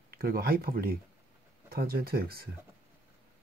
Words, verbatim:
그리고 하이퍼블릭 탄젠트 x